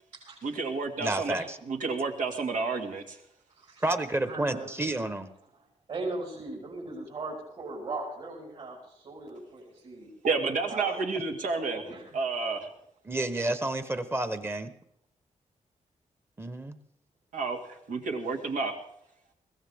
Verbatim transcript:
We could have worked out nah, some. Of, we could have worked out some of the arguments. Probably could have planted seed on them. Ain't no seed. Them niggas is hardcore rocks. They don't even have soil to plant seed. Yeah, but that's not for you to determine. Uh, yeah, yeah, that's only for the father gang. Mm-hmm. Oh, we could have worked them out.